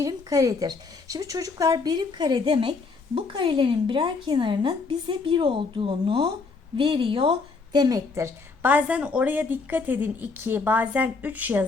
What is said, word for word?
birim karedir. Şimdi çocuklar birim kare demek bu karelerin birer kenarının bize bir olduğunu veriyor demektir. Bazen oraya dikkat edin iki, bazen üç yazıyor.